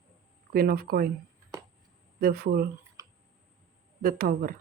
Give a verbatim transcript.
Queen of Coin, the Fool, the Tower.